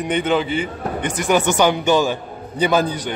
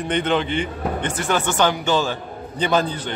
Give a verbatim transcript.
innej drogi, jesteś teraz na samym dole, nie ma niżej.